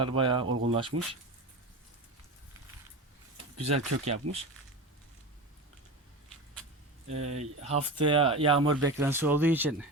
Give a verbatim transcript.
Bayağı olgunlaşmış. Güzel kök yapmış. Ee, haftaya yağmur beklentisi olduğu için